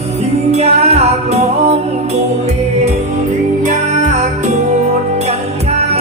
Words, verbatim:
ยิ่งยากลองตัวเอง